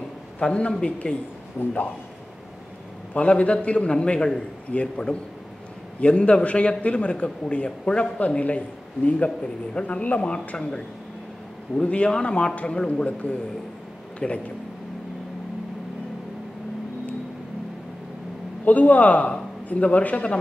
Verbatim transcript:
தன்னம்பிக்கை உண்டாகும். பல விதத்திலும் நன்மைகள் ஏற்படும். எந்த விஷயத்திலும் இருக்கக்கூடிய குழப்ப நிலை நீங்க பெறுவீர்கள். நல்ல மாற்றங்கள், உறுதியான மாற்றங்கள் உங்களுக்கு கிடைக்கும். பொதுவாக இந்த வருஷத்தை நம்ம